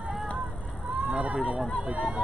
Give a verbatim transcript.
That'll be the one to take the